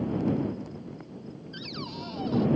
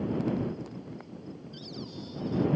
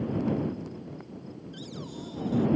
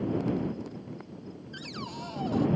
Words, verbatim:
(no speech)